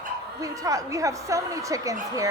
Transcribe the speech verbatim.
We taught, we have so many chickens here.